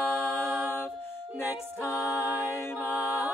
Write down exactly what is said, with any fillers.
Next time I